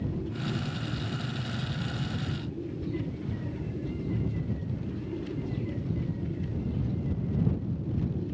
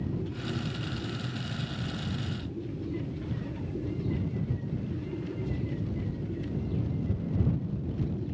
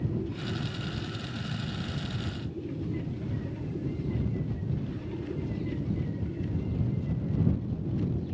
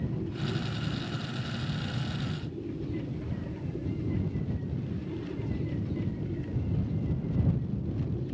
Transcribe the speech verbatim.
(no speech)